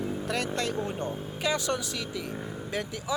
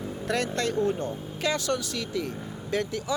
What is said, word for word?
thirty-one, Quezon City, twenty-eight